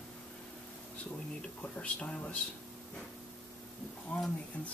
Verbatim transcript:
So we need to put our stylus on the inside.